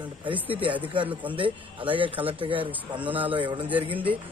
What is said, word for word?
పరిస్థితి అధికారులు కొంది. అలాగే కలెక్టర్ గారికి స్పందనలో ఇవ్వడం జరిగింది.